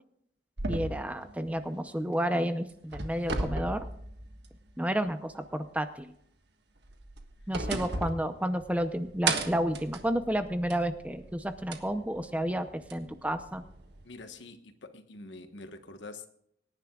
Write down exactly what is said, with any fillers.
y era, tenía como su lugar ahí en el, en el medio del comedor. No era una cosa portátil. No sé vos cuándo, cuándo fue la, la, la última. ¿Cuándo fue la primera vez que, que usaste una compu o si había P C en tu casa? Mira, sí, y, pa- y- y me, me recordás